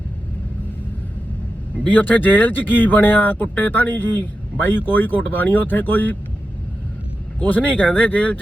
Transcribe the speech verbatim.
ਵੀ ਉੱਥੇ ਜੇਲ੍ਹ 'ਚ ਕੀ ਬਣਿਆ, ਕੁੱਟੇ ਤਾਂ ਨਹੀਂ ਜੀ ਬਾਈ, ਕੋਈ ਕੁੱਟਦਾ ਨਹੀਂ ਉੱਥੇ, ਕੋਈ ਕੁਛ ਨਹੀਂ ਕਹਿੰਦੇ ਜੇਲ੍ਹ 'ਚ।